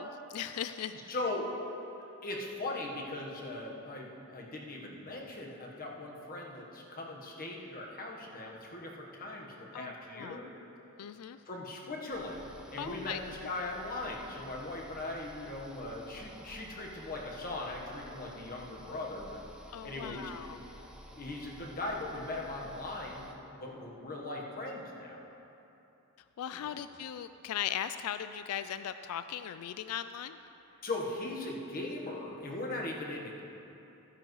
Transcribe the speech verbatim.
So it's funny because uh, I I didn't even mention I've got one friend that's come and stayed at our house now three different times in the Oh, past year wow. Mhm. from Switzerland, and we Oh met my this guy online. So my wife and I, you know, uh, she she treats him like a son. I treat him like a younger brother. But Oh, anyway, he's a, wow. he's a good guy, but we met him online, but we're real life friends now. Well, how did you can I ask how did you guys end up talking or meeting online? So he's a gamer, and we're not even into